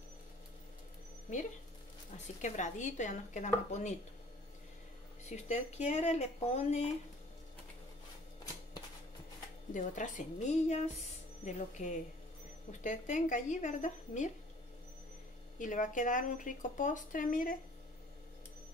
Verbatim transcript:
Mire, así quebradito, ya nos queda más bonito. Si usted quiere, le pone de otras semillas, de lo que usted tenga allí, ¿verdad? Mire, y le va a quedar un rico postre, mire.